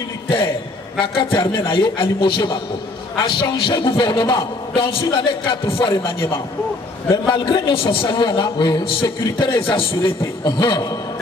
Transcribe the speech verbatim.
militaire, la carte armée a limogé Mako, a changé le gouvernement dans une année quatre fois remaniement. Mais malgré nos saluts, la sécurité est assurée.